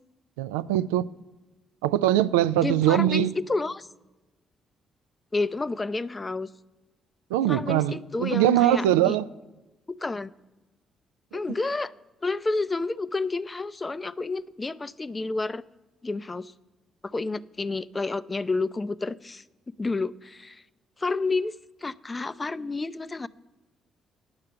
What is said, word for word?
Yang apa itu? Aku taunya Plants versus. Game Farmix itu loh. Ya itu mah bukan game house. Oh, Farmix itu, itu yang game kayak house bukan. Enggak, Plants versus. Zombie bukan game house. Soalnya aku inget dia pasti di luar game house. Aku inget ini layoutnya dulu komputer dulu. Farmix kakak, Farmix masa nggak?